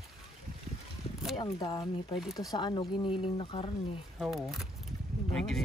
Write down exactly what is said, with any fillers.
Ay, ang dami. Pwede ito sa ano, giniling na karne. Oo. Diba? May